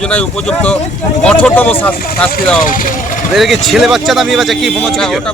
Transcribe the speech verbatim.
উপযুক্ত কঠোরতম শাস্তি দেওয়া উচিত। এদেরকে ছেলে বাচ্চা না মেয়ে বাচ্চা কি ওটা